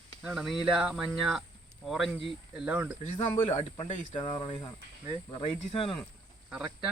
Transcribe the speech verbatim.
നീല, മഞ്ഞ, ഓറഞ്ച് എല്ലാം ഉണ്ട്. പക്ഷേ ഈ സംഭവം അടിപ്പണ്ട ടേസ്റ്റാന്ന് പറയുന്ന ഈ സാധനം വെറൈറ്റി സാധനമാണ്. കറക്റ്റാണ്.